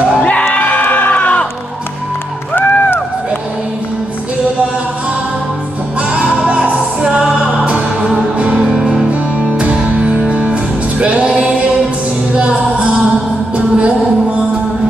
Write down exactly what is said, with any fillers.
Straight to the heart of everyone.